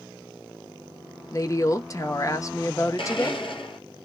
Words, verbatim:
Lady Oldtower asked me about it today.